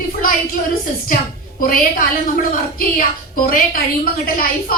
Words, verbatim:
Beautiful ആയിട്ടുള്ള ഒരു system. കുറെ കാലം നമ്മൾ വർക്ക് ചെയ്യുക, കുറെ കഴിയുമ്പോൾ അങ്ങോട്ട് ലൈഫ്